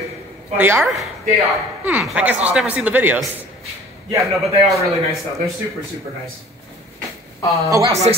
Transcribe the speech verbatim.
But they are? They are. Hmm, but, I guess I've um, never seen the videos. Yeah, no, but they are really nice though. They're super, super nice. Um, oh wow, six